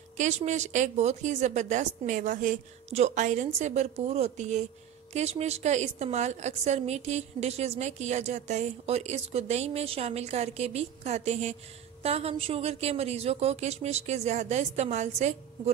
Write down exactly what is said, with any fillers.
किशमिश एक बहुत ही ज़बरदस्त मेवा है जो आयरन से भरपूर होती है। किशमिश का इस्तेमाल अक्सर मीठी डिशेस में किया जाता है और इसको दही में शामिल करके भी खाते हैं। ताहम शुगर के मरीजों को किशमिश के ज़्यादा इस्तेमाल से